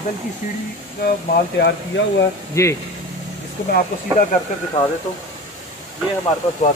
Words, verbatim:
की सीढ़ी का माल तैयार किया हुआ है जी, इसको मैं आपको सीधा कर कर दिखा देता हूँ। ये हमारे पास